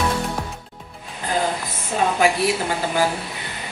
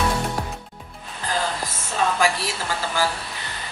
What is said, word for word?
Uh, selamat pagi teman-teman.